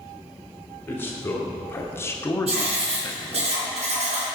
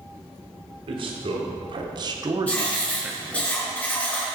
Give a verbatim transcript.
It's the storage.